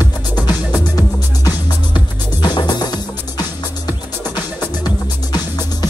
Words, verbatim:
(no speech)